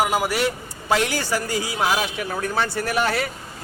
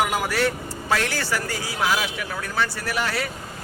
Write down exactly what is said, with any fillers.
वातावरणामध्ये पहिली संधी ही महाराष्ट्र नवनिर्माण सेनेला आहे.